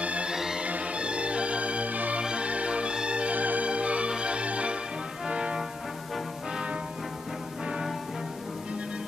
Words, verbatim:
(no speech)